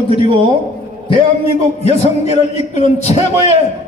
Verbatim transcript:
드리고 대한민국 여성계를 이끄는 최고의